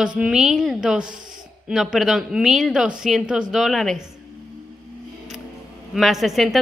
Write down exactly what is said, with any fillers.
dos mil dos, no, perdón, mil doscientos dólares más sesenta